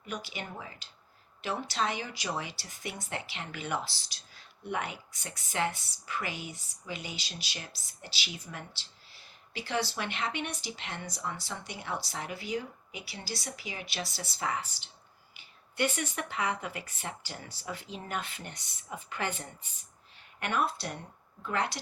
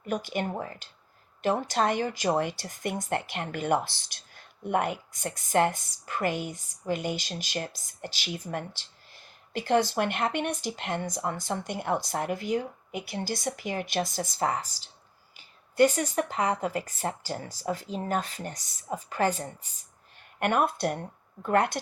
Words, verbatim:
look inward. Don't tie your joy to things that can be lost, like success, praise, relationships, achievement. Because when happiness depends on something outside of you, it can disappear just as fast. This is the path of acceptance, of enoughness, of presence. And often, gratitude